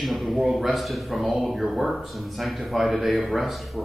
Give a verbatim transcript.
of the world rested from all of your works, and sanctify the day of rest for